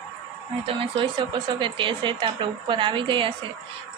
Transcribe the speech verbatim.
અને તમે જોઈ શકો છો કે તે છે તો આપણે ઉપર આવી ગયા છે.